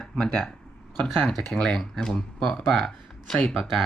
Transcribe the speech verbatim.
มันจะค่อนข้างจะแข็งแรงนะผมเพราะว่าไส้ปากกา